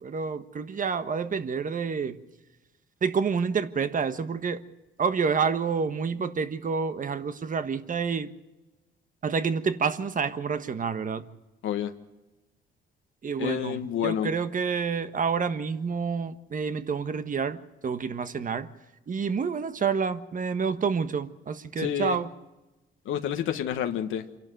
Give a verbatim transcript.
Pero creo que ya va a depender de, de cómo uno interpreta eso, porque obvio es algo muy hipotético, es algo surrealista y hasta que no te pase no sabes cómo reaccionar, ¿verdad? Obvio. Y bueno, Eh, yo bueno, creo que ahora mismo eh, me tengo que retirar, tengo que irme a cenar. Y muy buena charla, me, me gustó mucho. Así que sí, chao. me gustan las situaciones realmente.